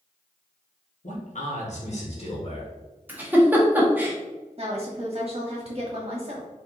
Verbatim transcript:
What odds, Missus Dilber? Now I suppose I shall have to get one myself.